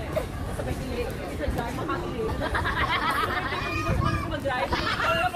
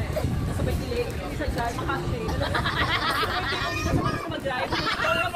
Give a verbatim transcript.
Sabay kilig. Sa guys, nakakili. Hindi ko mag-drive.